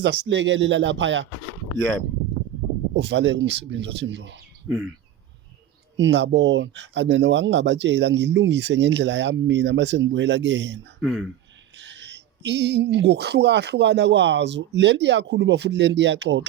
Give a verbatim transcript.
Asilekelela laphaya. Yebo. Uvaleke umsebenzi wathi mbo. Mhm. Ngabona amena wangingabatshela ngilungise ngendlela yami mina mase ngibuyela kuyena. Mhm. Ngokuhlukahlukana kwazo lento iyakhuluma futhi lento iyaxoxa